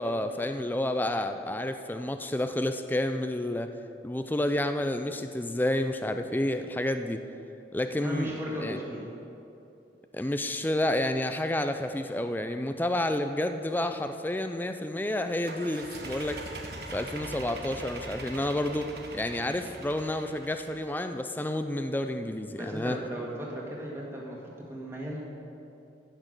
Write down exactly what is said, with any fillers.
آه، فاهم اللي هو بقى أبقى عارف الماتش ده خلص كام، ال- البطولة دي عمل مشيت ازاي، مش عارف ايه الحاجات دي. لكن يعني مش، لا يعني حاجة على خفيف قوي، يعني المتابعة اللي بجد بقى حرفيا مية في المية هي دي اللي بقول لك في ألفين وسبعتاشر مش عارف إيه. ان انا برضو يعني عارف رغم ان انا ما بشجعش فريق معين بس انا مدمن دوري انجليزي يعني بس انت انا. لو الفترة كده يبقى انت المفروض تكون ميال